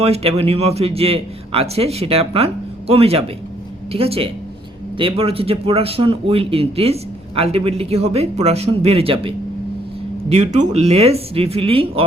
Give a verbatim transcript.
Moist এবং নিউমোফিল যে আছে সেটা আপনার কমে যাবে, ঠিক আছে। তো এরপর হচ্ছে যে প্রোডাকশন উইল ইনক্রিজ, আলটিমেটলি কী হবে, প্রোডাকশন বেড়ে যাবে ডিউ টু লেস রিফিলিং